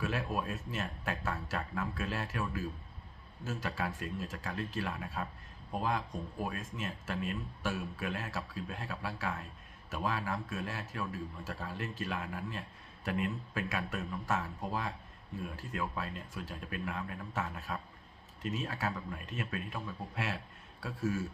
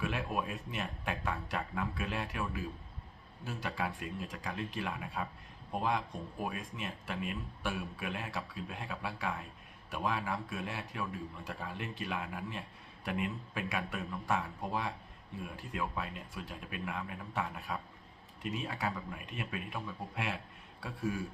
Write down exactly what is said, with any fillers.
เกลือแร่ โอ อาร์ เอส เนี่ยแตกต่างจากน้ำเกลือแร่ที่เราดื่มเนื่องจากการเสียเหงื่อจากการเล่นกีฬานะครับเพราะว่าผง โอ อาร์ เอส เนี่ยจะเน้นเติมเกลือแร่กลับคืนไปให้กับร่างกายแต่ว่าน้ำเกลือแร่ที่เราดื่มหลังจากการเล่นกีฬานั้นเนี่ยจะเน้นเป็นการเติมน้ำตาลเพราะว่าเหงื่อที่เสียออกไปเนี่ยส่วนใหญ่จะเป็นน้ำและน้ำตาลนะครับทีนี้อาการแบบไหนที่ยังเป็นที่ต้องไปพบแพทย์ก็คือ